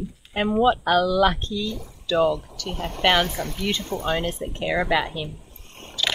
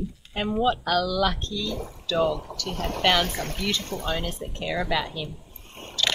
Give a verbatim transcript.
And what a lucky dog to have found some beautiful owners that care about him.